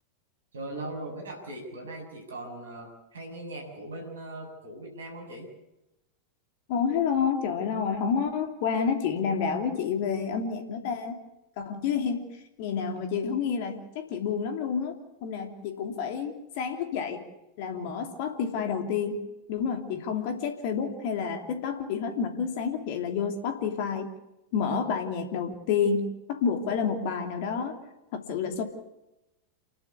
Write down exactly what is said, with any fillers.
Rồi lâu rồi mới gặp chị, bữa nay chị còn ờ, hay nghe nhạc của bên ờ, của Việt Nam không chị? Ồ, hello, trời ơi, lâu rồi không có qua nói chuyện đàm đạo với chị về âm nhạc nữa ta. Còn chứ em, ngày nào mà chị không nghe là chắc chị buồn lắm luôn á. Hôm nào chị cũng phải sáng thức dậy là mở Spotify đầu tiên. Đúng rồi, chị không có check Facebook hay là TikTok gì hết mà cứ sáng thức dậy là vô Spotify, mở bài nhạc đầu tiên, bắt buộc phải là một bài nào đó thật sự là sâu